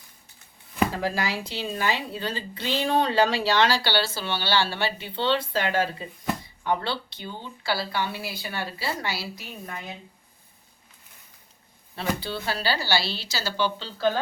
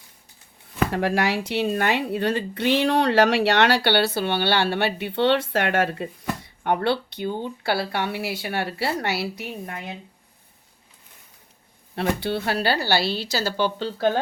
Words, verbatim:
Number ninety nine. இது வந்து க்ரீனும் இல்லாமல் யானை கலர் சொல்லுவாங்கள்ல, அந்த மாதிரி டிவோர்ஸ் ஷேடாக இருக்குது. அவ்வளோ க்யூட் கலர் காம்பினேஷனாக இருக்குது. Ninety nine. Number two hundred light அந்த பர்பிள் கலர்.